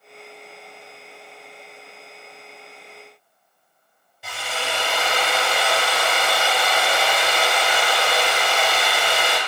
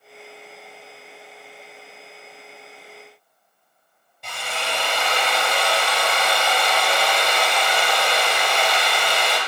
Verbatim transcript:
(no speech)